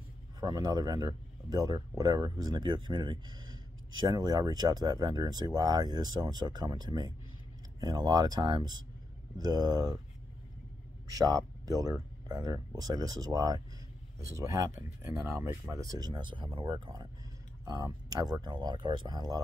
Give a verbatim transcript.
from another vendor, a builder, whatever, who's in the Buick community, generally I'll reach out to that vendor and say, why is so-and-so coming to me? And a lot of times the shop, builder, vendor will say, this is why, this is what happened. And then I'll make my decision as to how I'm going to work on it. Um, I've worked on a lot of cars behind a lot of